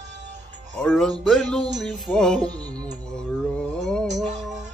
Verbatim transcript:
ọ̀rọ̀ gbénú mi fọ̀hún ọ̀rọ̀.